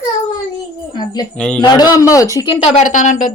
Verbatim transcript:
నడు అమ్మ చికెన్ తో పెడతానంట.